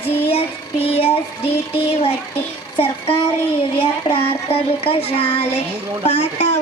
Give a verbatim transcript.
G S P S D T Vatti ಸರ್ಕಾರಿ ಹಿರಿಯ ಪ್ರಾಥಮಿಕ ಶಾಲೆ ಪಾಠ